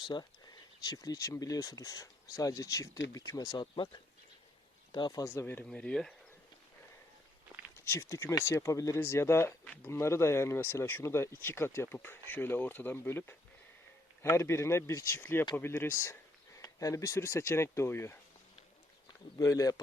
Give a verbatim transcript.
Çiftliği için biliyorsunuz sadece çifti bir kümese atmak daha fazla verim veriyor. Çiftli kümesi yapabiliriz ya da bunları da yani mesela şunu da iki kat yapıp şöyle ortadan bölüp her birine bir çiftli yapabiliriz. Yani bir sürü seçenek doğuyor. Böyle yapalım.